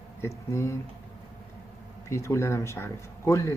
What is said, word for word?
اتنين بي تو اللي انا مش عارفها. كل